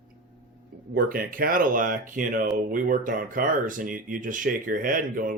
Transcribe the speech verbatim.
working at Cadillac, you know, we worked on cars, and you, you just shake your head and go,